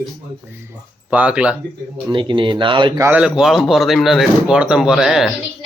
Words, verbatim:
பார்க்கலாம். இன்னைக்கு நீ நாளைக்கு காலையில் கோலம் போகிறதையும் நான் எடுத்து போடத்தான் போகிறேன்.